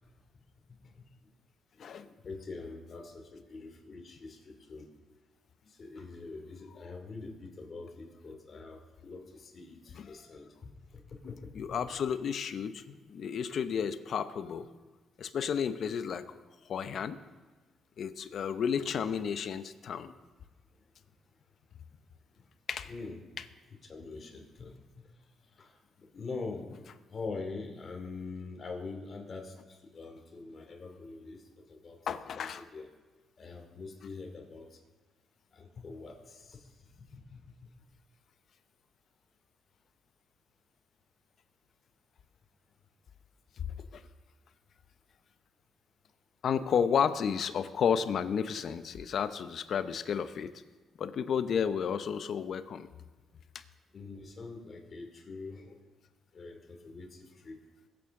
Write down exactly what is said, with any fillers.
Haiti has such a beautiful, rich history too. It's a, it's a, it's a, I have read a bit about it, but I have loved to see it firsthand. You absolutely should. The history there is palpable, especially in places like Hoi An. It's a really charming ancient town. Hmm, examination done. No, Hawaii, and I will add that to, um, to my ever-growing list. What about Cambodia? I have mostly heard about Angkor Wat. Angkor Wat is, of course, magnificent. It's hard to describe the scale of it, but people there were also so welcoming. Mm, it sounds like a true uh, transformative trip.